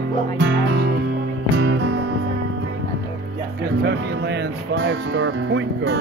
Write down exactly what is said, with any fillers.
Kentucky Lands five-star point guard.